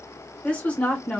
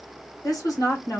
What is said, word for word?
This was not known